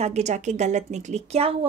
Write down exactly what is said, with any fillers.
आगे जाके गलत निकली। क्या हुआ